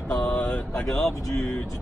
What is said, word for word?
C'est un, un grave du, du